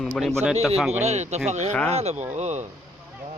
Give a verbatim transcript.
บริบทตะฟังกันขา